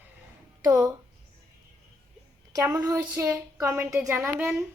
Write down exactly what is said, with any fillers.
তো কেমন হয়েছে কমেন্টে জানাবেন।